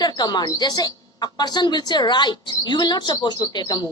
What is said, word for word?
after command. जैसे a person will say right, you will not supposed to take a move.